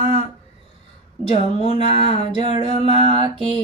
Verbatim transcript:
જમુના જળમાં કે